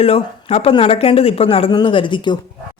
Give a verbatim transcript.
ല്ലോ അപ്പം നടക്കേണ്ടത് ഇപ്പോൾ നടന്നെന്ന് കരുതിക്കോ.